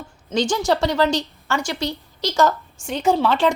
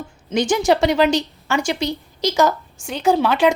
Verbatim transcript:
నిజం చెప్పనివ్వండి అని చెప్పి ఇక శ్రీకర్ మాట్లాడుతూ